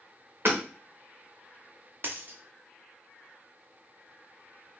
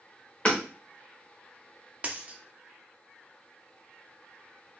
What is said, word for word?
(no speech)